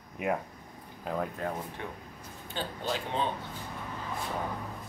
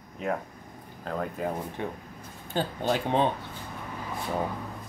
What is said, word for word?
Yeah, I like that one too. I like them all. So.